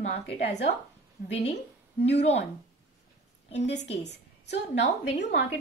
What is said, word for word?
mark it as a winning neuron in this case. So now when you mark it